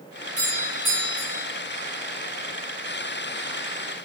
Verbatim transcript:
(no speech)